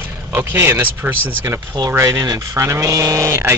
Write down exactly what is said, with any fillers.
Okay, and this person's going to pull right in in front of me. I